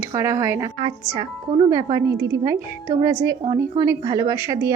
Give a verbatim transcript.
করা হয় না। আচ্ছা, কোনো ব্যাপার নেই দিদিভাই, তোমরা যে অনেক অনেক ভালোবাসা দিয়ে